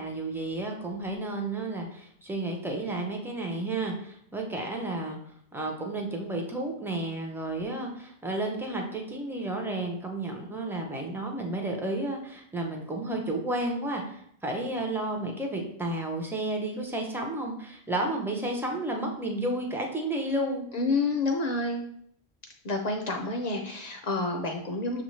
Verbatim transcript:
À, dù gì á cũng phải nên á là suy nghĩ kỹ lại mấy cái này ha, với cả là, ờ, cũng nên chuẩn bị thuốc nè, rồi á, ờ, lên kế hoạch cho chuyến đi rõ ràng. Công nhận á là bạn nói mình mới để ý á là mình cũng hơi chủ quan quá à, phải, a, lo mấy cái việc tàu xe đi có say sóng hông? Lỡ mà bị say sóng là mất niềm vui cả chuyến đi luôn. Ừm, đúng rồi. Và quan trọng á nha, ờ, bạn cũng giống như